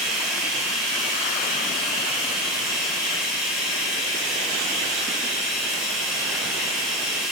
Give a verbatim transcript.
(no speech)